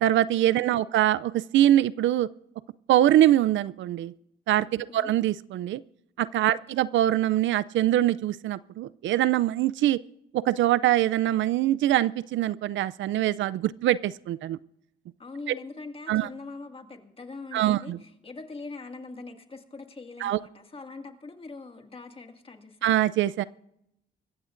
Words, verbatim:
తర్వాత ఏదన్నా ఒక, ఒక సీన్ ఇప్పుడు ఒక పౌర్ణమి ఉందనుకోండి. కార్తీక పౌర్ణమి తీసుకోండి. ఆ కార్తీక పౌర్ణమిని, ఆ చంద్రుడిని చూసినప్పుడు ఏదన్నా మంచి ఒక చోట ఏదన్నా మంచిగా అనిపించిందనుకోండి ఆ సన్నివేశం అది గుర్తుపెట్టేసుకుంటాను. అవునులెండి. గుర్తుపెట్ ఎందుకంటే ఆ ఆ! చందమామ బా పెద్దగా ఉంటుంది. అవును. ఏదో తెలియని ఆనందం దాన్ని ఎక్స్‌ప్రెస్ కూడా అవు చేయలేమనమాట. సో, అలాంటప్పుడు మీరు డ్రా చేయడం స్టార్ట్ ఆ! చేస్తారు. చేశా.